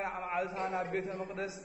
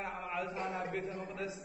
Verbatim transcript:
على ثانا بيت المقدس